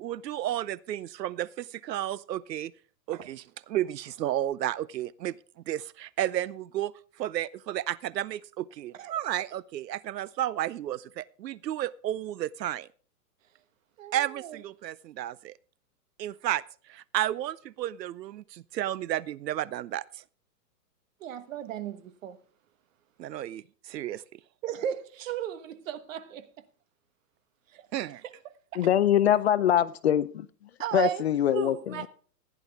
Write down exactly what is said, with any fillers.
we'll do all the things from the physicals. Okay, okay, maybe she's not all that. Okay, maybe this, and then we'll go for the for the academics. Okay, all right, okay, I can understand why he was with her. We do it all the time. Every single person does it. In fact, I want people in the room to tell me that they've never done that. Yeah, I've not done it before. No, no, you seriously. True, Minister Maria. Then you never loved the person oh, you were working with.